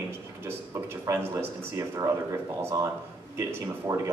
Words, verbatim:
You can just look at your friends list and see if there are other Drift balls on, get a team of four together.